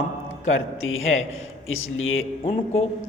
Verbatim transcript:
करती है, इसलिए उनको